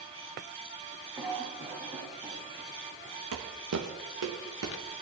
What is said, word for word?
(no speech)